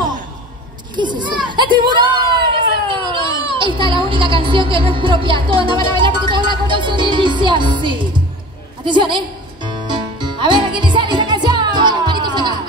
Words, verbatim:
¿Qué es eso? ¡El tiburón! ¡Es el tiburón! Esta es la única canción que no es propia. Todos la van a bailar porque todos la conocen y dice así. Atención, ¿eh? A ver, ¿a quién le sale esta canción? Todas las manitos acá.